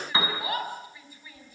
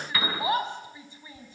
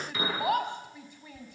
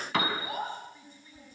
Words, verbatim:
lost between